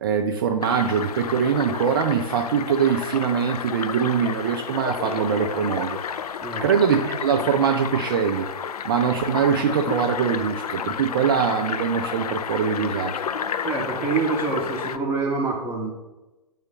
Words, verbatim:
ehm, di formaggio, di pecorino ancora, mi fa tutto dei filamenti, dei grumi, non riesco mai a farlo bello cremoso. Eh. Credo dipenda dal formaggio che scegli, ma non sono mai riuscito a trovare quello giusto, per cui quella mi vengono sempre fuori dei disastri. Eh, perché io facevo lo stesso problema, ma con